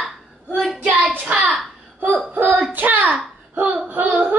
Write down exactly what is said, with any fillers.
Hoo-cha-cha. Hoo-hoo-cha. Hoo-hoo-hoo.